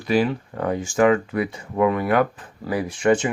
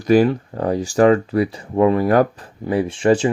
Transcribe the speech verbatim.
routine. Uh, you start with warming up, maybe stretching